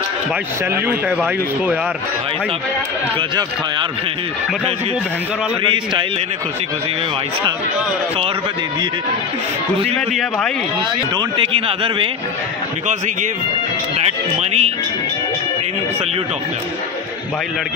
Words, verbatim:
भाई सैल्यूट है भाई उसको यार, भाई, भाई गजब था यार। मतलब वो भयंकर वाला फ्री स्टाइल लेने खुशी खुशी में भाई साहब सौ रुपए दे दिए, खुशी में दिया भाई। Don't take in other way because he give that money in salute of them भाई। लड़की